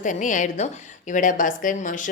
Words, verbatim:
തന്നെയായിരുന്നു ഇവിടെ ഭാസ്കരൻ മാഷും